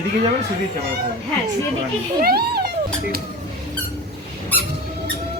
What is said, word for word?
এদিকে যাবে সেদিকে ক্যামেরা থাকবে। হ্যাঁ সেদিকে